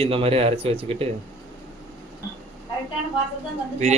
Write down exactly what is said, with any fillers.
இந்த மாதிரி அரைச்சி வச்சுக்கிட்டு